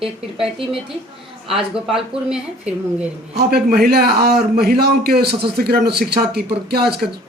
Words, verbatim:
एक पीरपैती में थी, आज गोपालपुर में है, फिर मुंगेर में। आप एक महिला और महिलाओं के सशक्तिकरण शिक्षा की पर क्या इसका